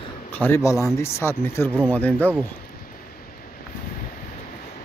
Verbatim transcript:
खरी बालांदी सात मीटर पर ओमदेम दा वो